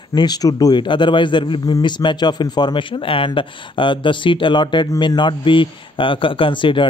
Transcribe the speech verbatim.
needs to do it. Otherwise there will be mismatch of information and uh, the seat allotted may not be uh, considered.